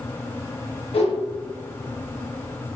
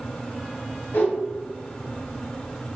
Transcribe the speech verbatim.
(no speech)